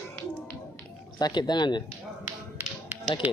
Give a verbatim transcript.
Sakit tangannya? Sakit?